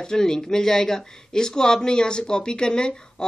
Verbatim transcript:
Referral link मिल जाएगा। इसको आपने यहाँ से कॉपी करना है